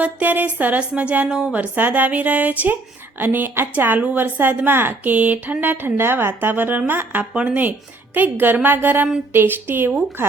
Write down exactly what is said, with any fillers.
અત્યારે સરસ મજાનો વરસાદ આવી રહ્યો છે અને આ ચાલુ વરસાદમાં કે ઠંડા ઠંડા વાતાવરણમાં આપણને કંઈક ગરમા ગરમ ટેસ્ટી એવું